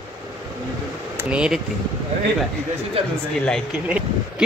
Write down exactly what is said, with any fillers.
നേരത്തെ